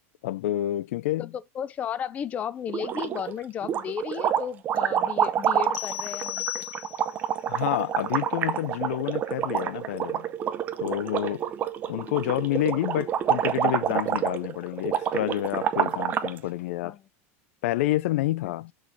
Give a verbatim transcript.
अब क्योंकि तो तुमको श्योर अभी जॉब मिलेगी, गवर्नमेंट जॉब दे रही है जो अ, बी ए बीएड कर रहे हैं उनको? हाँ, अभी तो मतलब जिन लोगों ने कर लिया है ना पहले, तो उनको जॉब मिलेगी बट कॉम्पिटिटिव एग्ज़ाम्स निकालने पड़ेंगे, एक्स्ट्रा जो है आपको एग्ज़ाम्स देने पड़ेंगे यार। हाँ। पहले ये सब नहीं था।